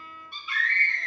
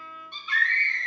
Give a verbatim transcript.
(no speech)